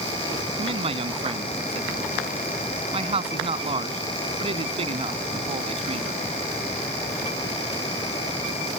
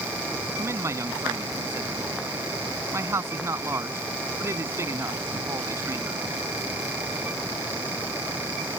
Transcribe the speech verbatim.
Come in, my young friend, said the wolf. My house is not large, but it is big enough to hold a stranger.